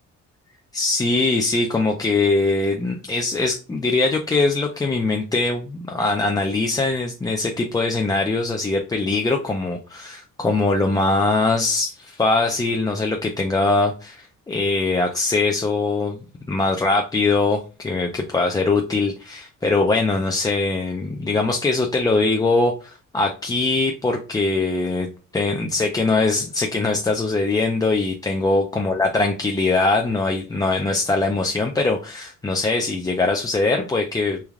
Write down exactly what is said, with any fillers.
Sí, sí, como que es, es, diría yo que es lo que mi mente an- analiza en, es- en ese tipo de escenarios así de peligro, como, como lo más fácil, no sé, lo que tenga eh, acceso más rápido, que, que pueda ser útil. Pero bueno, no sé, digamos que eso te lo digo aquí porque te- sé que no es, sé que no está sucediendo y tengo como la tranquilidad, no hay, no, no está la emoción, pero no sé si llegara a suceder, puede que